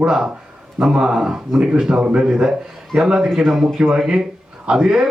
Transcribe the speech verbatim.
ಕೂಡ ನಮ್ಮ ಮುನಿಕೃಷ್ಣ ಅವ್ರ ಮೇಲಿದೆ. ಎಲ್ಲದಕ್ಕಿಂತ ಮುಖ್ಯವಾಗಿ ಅದೇ